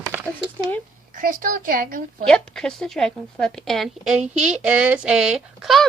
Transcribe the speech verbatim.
What's his name? Crystal Dragonflip. Yep, Crystal Dragonflip, and, and he is a